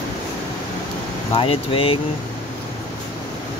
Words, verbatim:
Meinetwegen.